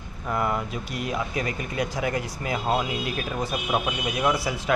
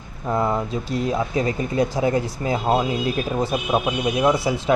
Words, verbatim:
जो कि आपके व्हीकल के लिए अच्छा रहेगा, जिसमें हॉर्न, इंडिकेटर वो सब प्रॉपर्ली बजेगा और सेल्फ स्टार्ट